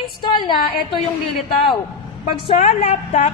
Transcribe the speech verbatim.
install niya, ito yung lilitaw. Pag sa laptop,